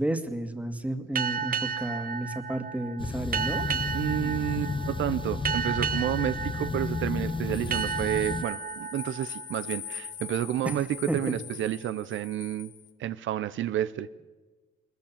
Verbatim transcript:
silvestres, más eh, enfocada en esa parte, en esa área, ¿no? Mm, no tanto, empezó como doméstico, pero se terminó especializando, fue, bueno, entonces sí, más bien, empezó como doméstico y terminó especializándose en, en fauna silvestre.